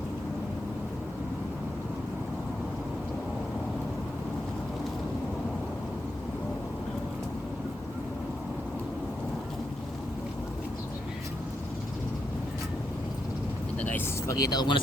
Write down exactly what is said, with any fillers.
Ito guys, pakita ko muna